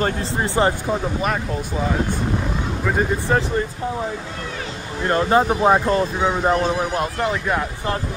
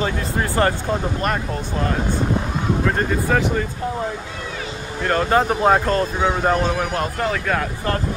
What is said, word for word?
Like these three slides, it's called the black hole slides, which it, essentially it's kind of like, you know, not the black hole if you remember that one that went well. It's not like that. It's not